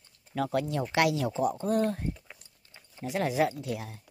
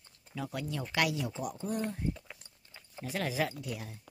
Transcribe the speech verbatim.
nó có nhiều cây nhiều cọ quá, nó rất là giận thì